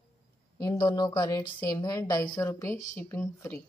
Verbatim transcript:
इन दोनों का rate same है, ढाई सौ रुपये शिपिंग फ्री।